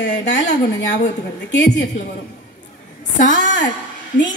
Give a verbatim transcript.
Dialogue ஒன்று ஞாபகத்துக்கு வருது, கேஜிஎஃப்ல வரும். சார் நீ